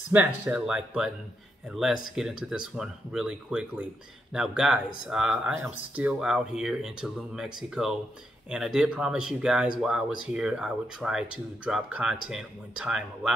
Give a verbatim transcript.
smash that like button, and let's get into this one really quickly. Now guys, uh, I am still out here in Tulum, Mexico, and I did promise you guys while I was here I would try to drop content when time allows.